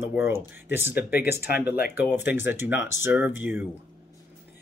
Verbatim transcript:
the world. This is the biggest time to let go of things that do not serve you.